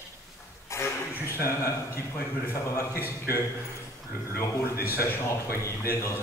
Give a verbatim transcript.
Juste un, un petit point que je voulais faire remarquer, c'est que le, le rôle des sachants, entre guillemets, dans